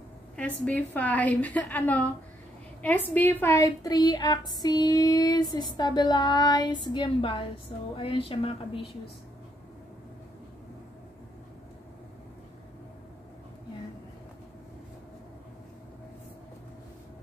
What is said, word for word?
S B five. Ano? S B five three axis stabilized gimbal. So, ayan siya mga kabisyo's.